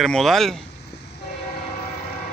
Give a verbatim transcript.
Intermodal.